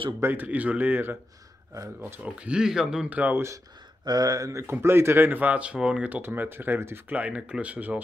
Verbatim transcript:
Dus ook beter isoleren. Uh, wat we ook hier gaan doen trouwens. Uh, een complete renovatie van woningen tot en met relatief kleine klussen zoals